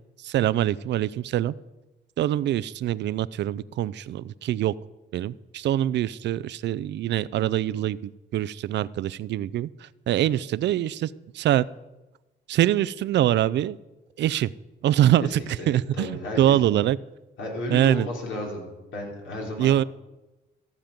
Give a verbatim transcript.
Selamünaleyküm, aleykümselam. İşte onun bir üstü ne bileyim atıyorum bir komşun ki yok benim. İşte onun bir üstü işte yine arada yılda bir görüştüğün arkadaşın gibi gibi. E, en üstte de işte sen. Senin üstün de var abi. Eşim. O da artık Evet, evet. Tabii doğal yani olarak. ha, öyle de Yani olması lazım. Ben her zaman yok